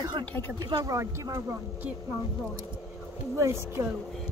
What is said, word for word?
can't take a get my rod, get my rod, get my rod. Let's go.